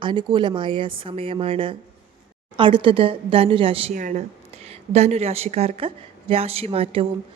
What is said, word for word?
അനുകൂലമായ സമയമാണ്. അടുത്തത് ധനുരാശിയാണ്. ധനുരാശിക്കാർക്ക് രാശിമാറ്റവും